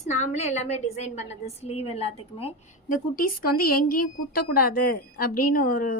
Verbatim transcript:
நாமளே எல்லாமே டிசைன் பண்ணது ஸ்லீவ் எல்லாத்துக்குமே. இந்த குட்டீஸ்க்கு வந்து எங்கேயும் குத்தக்கூடாது அப்படின்னு ஒரு